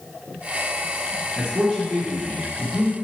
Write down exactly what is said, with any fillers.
Unfortunately,